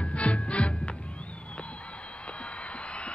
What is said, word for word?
(no speech)